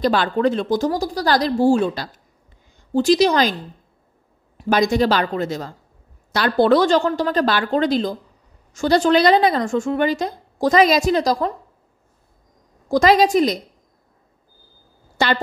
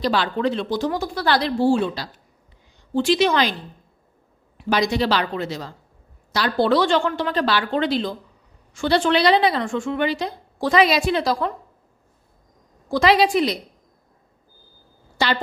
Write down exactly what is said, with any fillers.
কে বার করে দিল, প্রথমত তো তাদের ভুল, ওটা উচিতই হয়নি বাড়ি থেকে বার করে দেওয়া। তারপরেও যখন তোমাকে বার করে দিল, সোজা চলে গেলে না কেন শ্বশুর বাড়িতে? কোথায় গেছিলে তখন? কোথায় গেছিলে? তারপর